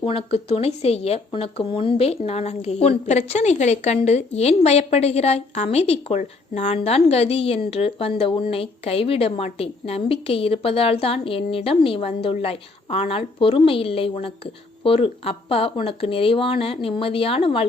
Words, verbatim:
உனக்கு துணை செய்ய உனக்கு முன்பே நான் அங்கே. உன் பிரச்சனைகளை கண்டு ஏன் பயப்படுகிறாய்? அமைதி கொள். நான் தான் கதி என்று வந்த உன்னை கைவிட மாட்டேன். நம்பிக்கை இருப்பதால் தான் என்னிடம் நீ வந்துள்ளாய். ஆனால் பொறுமை இல்லை உனக்கு. பொறு. அப்பா உனக்கு நிறைவான நிம்மதியான வாழ்க்கை